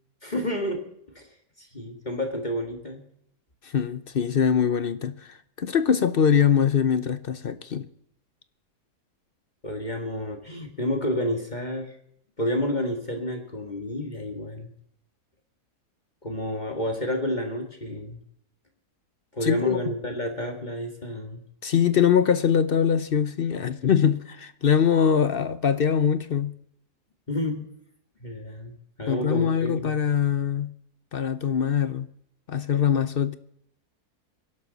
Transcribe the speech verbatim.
Sí, son bastante bonitas. Mm, sí, se ve muy bonita. ¿Qué otra cosa podríamos hacer mientras estás aquí? Podríamos, tenemos que organizar, podríamos organizar una comida igual, como, o hacer algo en la noche. Sí, Podríamos po. organizar la tabla esa. Sí, tenemos que hacer la tabla sí o sí. La hemos ah, pateado mucho. ¿Verdad? Hagamos Compramos como algo juego. para, para tomar, hacer Ramazotti.